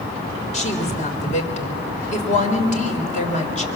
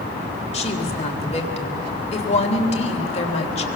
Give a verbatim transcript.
She was not the victim, if one indeed there might